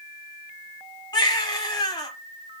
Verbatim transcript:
(no speech)